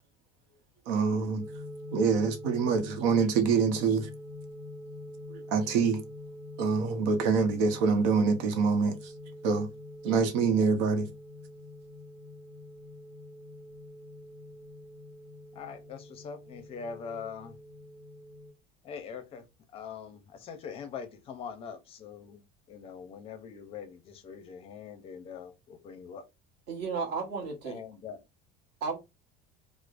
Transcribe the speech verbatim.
Um, yeah, that's pretty much wanting to get into I T. Um, but currently that's what I'm doing at this moment. So nice meeting everybody. All right, that's what's up. And if you have, uh, hey Erica, um, I sent you an invite to come on up. So you know, whenever you're ready, just raise your hand and uh, we'll bring you up. You know, I wanted to, And uh, I,